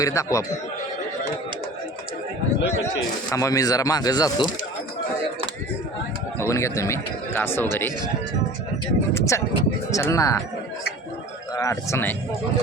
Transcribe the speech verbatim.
दाखवू आपण. थांबा मी जरा मागं जातो, बघून घेतो मी कास वगैरे. चल चल ना, अडचण आहे.